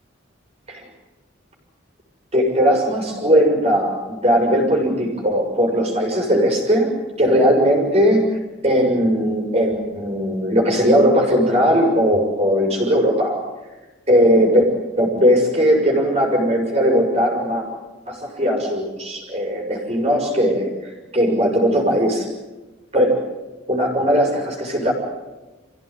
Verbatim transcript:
¿Te, te das más cuenta de, a nivel político por los países del este que realmente en, en lo que sería Europa Central o, o el sur de Europa? Eh, pero ves que tienen una tendencia de votar más, más hacia sus eh, vecinos que, que en cualquier otro país. Pero una, una de las quejas que siempre